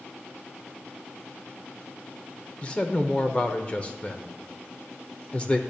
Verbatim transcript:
He said no more about it just then. As they